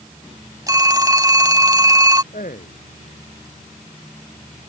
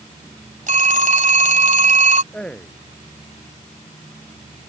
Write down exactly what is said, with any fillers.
Hey.